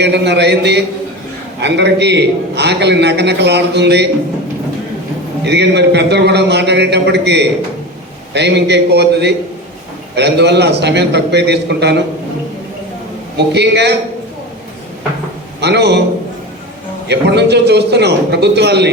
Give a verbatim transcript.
ఏడున్నర అయింది, అందరికీ ఆకలి నకనకలాడుతుంది. ఎందుకంటే మరి పెద్దలు కూడా మాట్లాడేటప్పటికి టైం ఇంకా ఎక్కువ అవుతుంది, మరి అందువల్ల సమయం తక్కువే తీసుకుంటాను. ముఖ్యంగా మనం ఎప్పటి నుంచో చూస్తున్నాం ప్రభుత్వాలని,